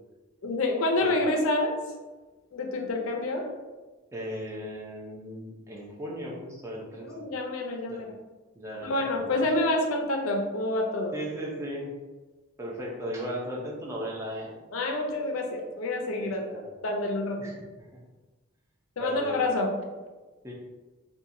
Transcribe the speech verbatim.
¿De cuándo regresas de tu intercambio? En, en junio, justo el trece. Ya mero, ya Ya, mero. ya. Bueno, pues ahí me vas contando cómo va todo. Sí, sí, sí. Perfecto. Igual, suerte en tu novela, ¿eh? Ay, muchas gracias. Voy a seguir dándole un ratito. Te mando un Vale. abrazo. Sí.